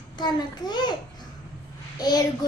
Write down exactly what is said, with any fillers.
తనకి ఏడుగురు